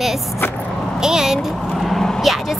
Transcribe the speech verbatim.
And yeah, just